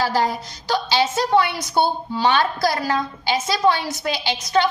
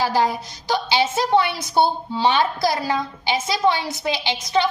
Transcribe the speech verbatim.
ज़्यादा है। तो ऐसे पॉइंट्स को मार्क करना, ऐसे पॉइंट्स पे एक्स्ट्रा